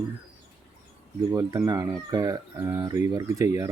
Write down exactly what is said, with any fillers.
ഇതുപോലെ തന്നെയാണ് ഒക്കെ റീവർക്ക് ചെയ്യാറ്.